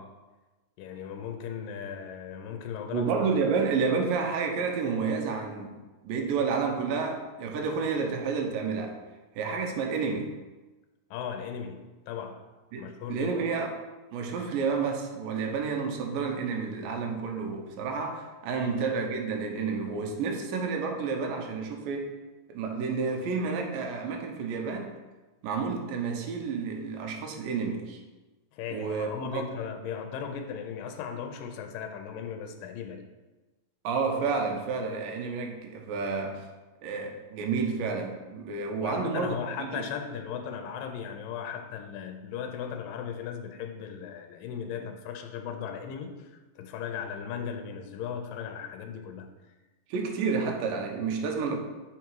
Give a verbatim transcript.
يعني ممكن آه، ممكن لو جالك وبرضه فرصة. اليابان اليابان فيها حاجه كده مميزه عن بقيه دول العالم كلها، يكاد يكون هي اللي بتحل اللي بتعملها. هي حاجه اسمها الانمي. اه الانمي طبعا مشهور الانمي جدا. هي مشهور في اليابان بس، واليابان هي اللي مصدره الانمي للعالم كله بصراحه. انا متابع جدا للانمي، ونفسي اسافر برضه اليابان عشان اشوف ايه، لان في مناك- اماكن في اليابان معمول تماثيل لاشخاص الانمي. فاهم اه هما وبرضه بيق- بيقدروا جدا الانمي، اصلا ما عندهمش مسلسلات، عندهم انمي بس تقريبا يعني. اه فعلا فعلا يعني هناك ف آه، جميل فعلا. ب- وعندهم وعامة هو برضه حتى اماكن. شد الوطن العربي، يعني هو حتى ال- دلوقتي الوطن العربي في ناس بتحب ال- الانمي ده، ما تتفرجش غير برضه على انمي، تتفرج على المانجا اللي بينزلوها وتتفرج على الحاجات دي كلها. في كتير حتى يعني مش لازم